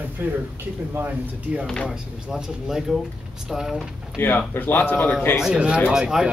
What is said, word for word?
And Peter, keep in mind it's a D I Y, so there's lots of Lego style. Yeah, there's lots uh, of other cases. Like,